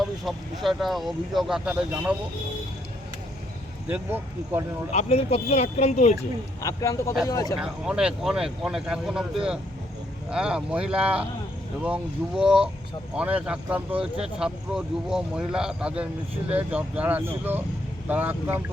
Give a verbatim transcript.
আমি সব বিষয়টা অভিযোগ আকারে জানাবো, দেখবো কি করেন। আপনাদের কতজন আক্রান্ত হয়েছে? আক্রান্ত কতজন হয়েছে? অনেক অনেক অনেক এখন অব্দি হ্যাঁ মহিলা এবং যুব অনেক আক্রান্ত হয়েছে। ছাত্র, যুব, মহিলা তাদের মিছিলে যারা ছিল তারা আক্রান্ত